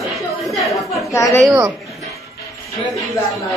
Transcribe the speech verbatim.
क्या गई वो?